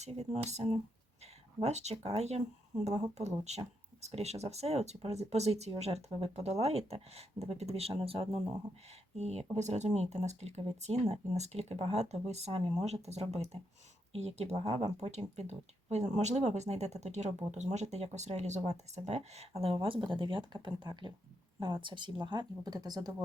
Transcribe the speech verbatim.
ці відносини, вас чекає благополуччя. Скоріше за все, оцю позицію жертви ви подолаєте, де ви підвішені за одну ногу. І ви зрозумієте, наскільки ви цінна і наскільки багато ви самі можете зробити. І які блага вам потім підуть. Ви, можливо, ви знайдете тоді роботу, зможете якось реалізувати себе, але у вас буде дев'ятка пентаклів. Це всі блага, і ви будете задоволені.